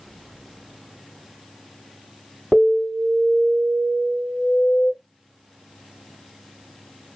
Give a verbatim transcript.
(no speech)